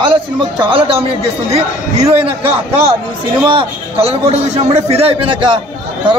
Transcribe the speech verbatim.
చాలా సినిమాకి చాలా డామినేట్ చేస్తుంది. హీరోయిన్ అక్క అక్క నీ సినిమా కలర్ ఫోటో చూసినప్పుడే ఫిదా అయిపోయినాక.